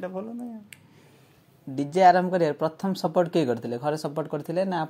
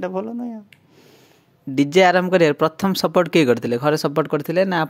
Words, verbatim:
भल ना डीजे आरंभ कर प्रथम सपोर्ट किए करते घरे सपोर्ट करते ना